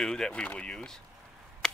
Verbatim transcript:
that we will use.